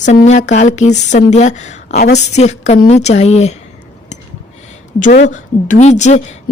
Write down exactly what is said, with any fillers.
संध्या काल की संध्या अवश्य करनी चाहिए। जो द्विज